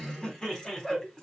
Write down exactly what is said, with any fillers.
(no speech)